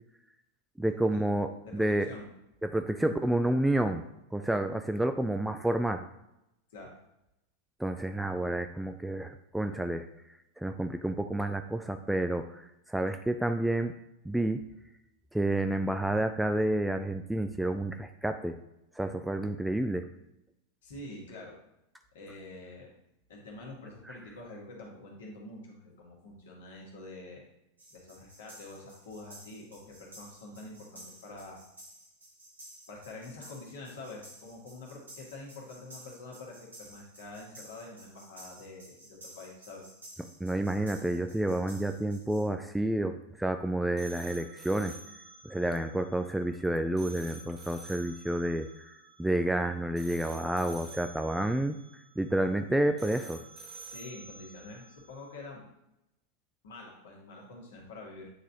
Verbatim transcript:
de como de de, protección. de protección, como una unión, o sea, haciéndolo como más formal. Claro. Entonces, nada, ahora es como que, cónchale, se nos complica un poco más la cosa, pero sabes que también vi que en la embajada de acá de Argentina hicieron un rescate, o sea, eso fue algo increíble. Sí, claro. Eh, el tema de los presos políticos es algo que tampoco entiendo mucho, de cómo funciona eso de, de esos rescates o esas fugas así, o qué personas son tan importantes para, para estar en esas condiciones, ¿sabes? Como, como una, per- qué tan importante es una persona para que permanezca encerrada en una embajada de, de otro país, ¿sabes? No, imagínate, ellos llevaban ya tiempo así, o, o sea, como de las elecciones. Se le habían cortado servicio de luz, le habían cortado servicio de, de gas, no le llegaba agua, o sea, estaban literalmente presos. Sí, en condiciones supongo que eran malas, pues en malas condiciones para vivir.